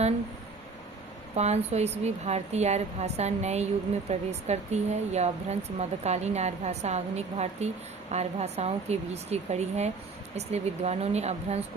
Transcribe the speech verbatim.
पाँच सौ ईस्वी भारतीय आर्य भाषा नए युग में प्रवेश करती है। यह अपभ्रंश मध्यकालीन आर्य भाषा आधुनिक भारतीय आर्य भाषाओं के बीच की कड़ी है, इसलिए विद्वानों ने अपभ्रंश